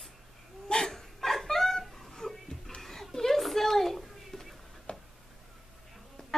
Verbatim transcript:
You're silly.